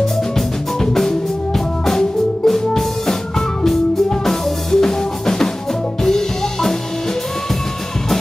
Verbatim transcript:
(no speech)